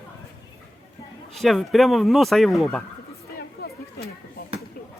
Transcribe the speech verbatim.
Ще прямо в носа і в лоба. Тут стояв клас, ніхто не купав.